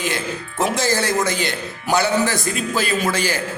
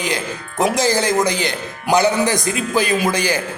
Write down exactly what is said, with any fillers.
கொங்கைகளை உடைய மலர்ந்த சிரிப்பையும் உடைய